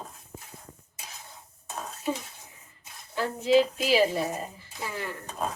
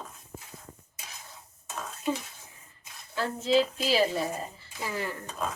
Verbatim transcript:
അഞ്ചേത്തി അല്ലേ?